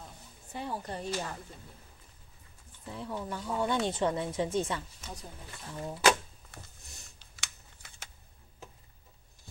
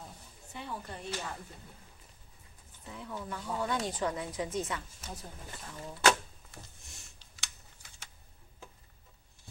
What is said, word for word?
腮红可以啊，一点点。腮红，然后那你唇呢？你唇自己上。我唇自己上。好哦。